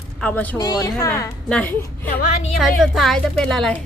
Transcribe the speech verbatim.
เอามาโชว์ใช่ไหมไหนแต่ว่าอันนี้ชั้นสุดท้ายจะเป็นอะไร